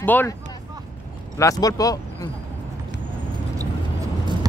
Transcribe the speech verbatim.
ball. Last ball po.